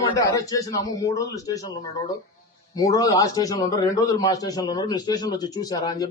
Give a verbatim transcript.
అంటే అరెస్ట్ చేసినాము, మూడు రోజులు స్టేషన్ లో ఉన్నాడు, మూడు రోజులు ఆ స్టేషన్ లో ఉంటారు, రెండు రోజులు మా స్టేషన్ లో ఉన్నారు, మీ స్టేషన్ లో వచ్చి చూసారా అని చెప్పి